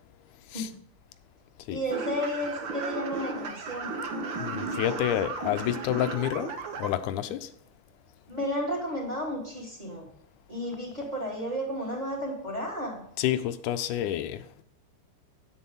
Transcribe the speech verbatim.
Sí. ¿Y de series qué te llama la atención? Fíjate, ¿has visto Black Mirror? ¿O la conoces? Me la han recomendado muchísimo. Y vi que por ahí había como una nueva temporada. Sí, justo hace